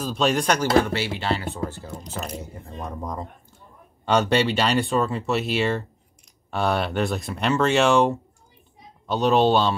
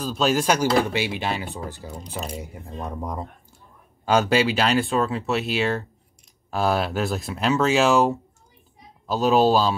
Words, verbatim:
is the place. This is actually where the baby dinosaurs go. I'm sorry, I hit my water bottle. Uh, the baby dinosaur can be put here. Uh, there's like some embryo. A little, um...